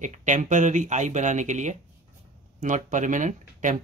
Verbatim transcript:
एक टेम्पररी आई बनाने के लिए, नॉट परमानेंट, टेम्पररी